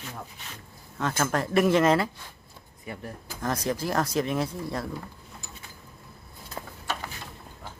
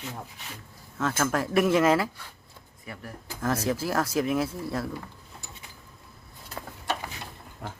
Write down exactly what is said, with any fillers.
ครับอ่าทำไปดึงยังไงนะเสียบเลยอ่าเสียบสิอ่าเสียบยังไงสิอยากดู